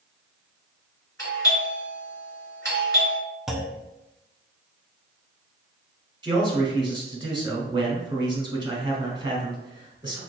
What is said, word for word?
She also refuses to do so when, for reasons which I have not fathomed, the